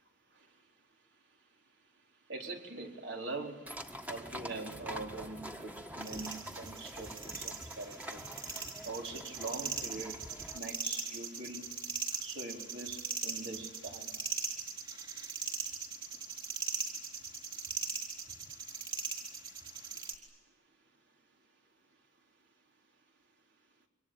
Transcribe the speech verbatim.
Exactly. I love how we have our own experiment from stories and characters. Over such long period makes you feel so impressed in this time.